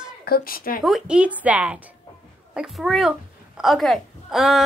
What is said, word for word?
Cooked shrimp. Who eats that? Like, for real? Okay, um...